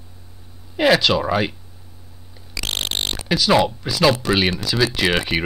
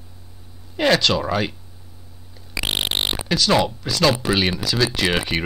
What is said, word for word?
Yeah, it's alright. It's not, it's not brilliant, it's a bit jerky